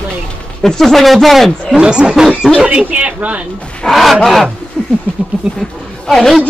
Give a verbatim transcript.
like... It's just like old times! But they can't run. Ah! I hate